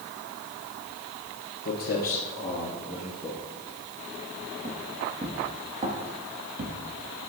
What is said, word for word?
footsteps on the floor.